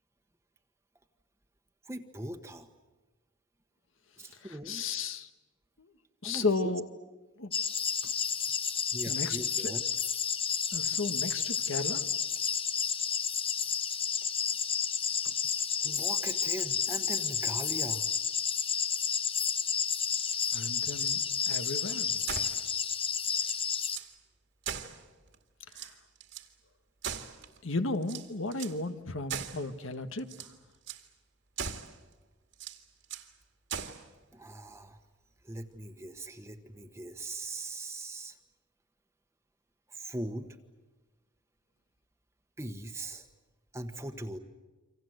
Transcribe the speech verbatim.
Foi puta. Sim. S- Oh, So yeah, next please go trip, ahead. uh, so next trip Kerala. Lock it in, and then Meghalaya. And then everywhere. You know what I want from our Kerala trip? Let me guess, let me guess. Food, peace, and photos.